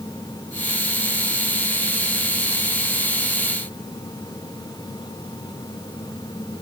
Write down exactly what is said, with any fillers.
(no speech)